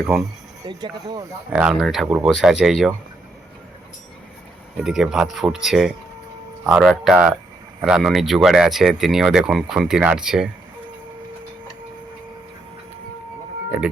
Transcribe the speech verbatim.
দেখুন আনন্দময়ী ঠাকুর বসে আছে। এই যে এদিকে ভাত ফুটছে, আরও একটা রাঁধুনির জোগাড়ে আছে, তিনিও দেখুন খুন্তি নাড়ছে।